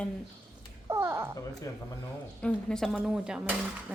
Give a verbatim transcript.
แต่ว่าเสื่อมสมโนอืมในสมโนจะมัน